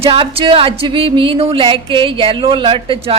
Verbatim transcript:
ਪੰਜਾਬ 'ਚ ਅੱਜ ਵੀ ਮੀਂਹ ਨੂੰ ਲੈ ਕੇ ਯੈਲੋ ਅਲਰਟ ਜਾਰੀ